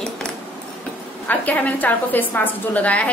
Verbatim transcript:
अब क्या है, मैंने चारकोल फेस मास्क जो लगाया है